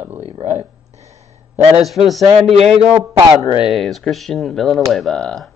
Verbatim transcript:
I believe, right? That is for the San Diego Padres, Christian Villanueva.